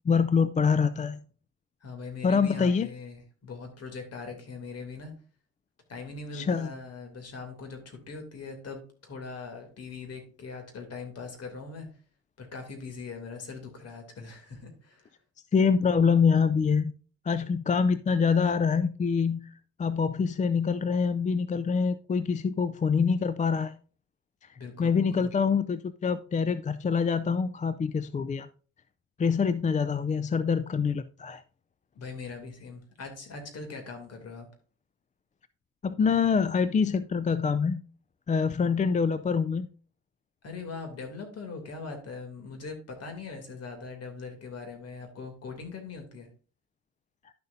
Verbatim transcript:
Workload बढ़ा रहता है। हाँ भाई, और मेरे आप भी यहाँ पे बताइए। बहुत प्रोजेक्ट आ रखे हैं मेरे भी ना। तो टाइम ही नहीं अच्छा। मिलता। बस शाम को जब छुट्टी होती है तब थोड़ा टीवी देख के आजकल टाइम पास कर रहा हूँ मैं। पर काफ़ी बिजी है, मेरा सिर दुख रहा है आजकल। सेम प्रॉब्लम यहाँ भी है। आजकल काम इतना ज़्यादा आ रहा है कि आप ऑफिस से निकल रहे हैं, हम भी निकल रहे हैं, कोई किसी को फ़ोन ही नहीं कर पा रहा है। बिल्कुल मैं भी बिल्कुल। निकलता हूँ तो चुपचाप डायरेक्ट घर चला जाता हूँ, खा पी के सो गया। प्रेशर इतना ज़्यादा हो गया, सर दर्द करने लगता है। भाई मेरा भी सेम। आज आजकल क्या काम कर रहे हो आप? अपना आईटी सेक्टर का काम है, फ्रंट एंड डेवलपर हूँ मैं। अरे वाह, आप डेवलपर हो, क्या बात है। मुझे पता नहीं है वैसे ज़्यादा डेवलपर के बारे में। आपको कोडिंग करनी होती है?